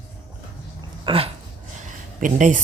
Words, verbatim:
เป็นได้